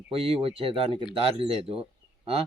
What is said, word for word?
పొయ్యి వచ్చేదానికి దారి లేదు.